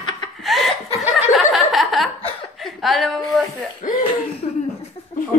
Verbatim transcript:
Ale ma włosy.